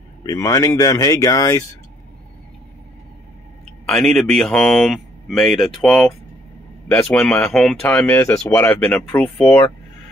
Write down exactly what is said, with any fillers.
reminding them, hey guys, I need to be home May the twelfth. That's when my home time is. That's what I've been approved for.